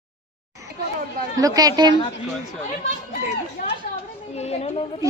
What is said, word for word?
Look at him.